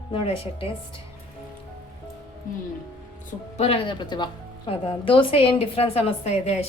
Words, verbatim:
ನೋಡಿ ಅಷ್ಟೇ ಟೇಸ್ಟ್. ಹ್ಞೂ ಸೂಪರ್ ಆಗಿದೆ ಪ್ರತಿಭಾ. ಹೌದಾ? ದೋಸೆ ಏನು ಡಿಫ್ರೆನ್ಸ್ ಅನ್ನಿಸ್ತಾ ಇದೆ